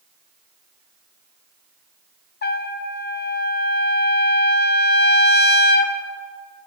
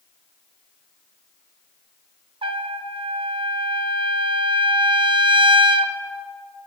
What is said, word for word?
(no speech)